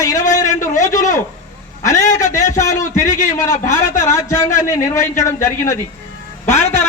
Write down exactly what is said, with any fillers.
ఇరవై రెండు రోజులు అనేక దేశాలు తిరిగి మన భారత రాజ్యాంగాన్ని నిర్వహించడం జరిగినది. భారత